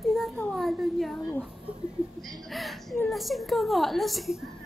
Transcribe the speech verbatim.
Tinatawanan niya ako. Lasing ka nga, lasing.